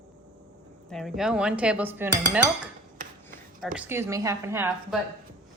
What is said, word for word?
There we go, one tablespoon of milk, or excuse me, half and half, but